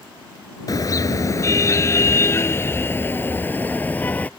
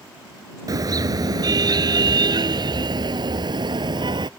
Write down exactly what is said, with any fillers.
(no speech)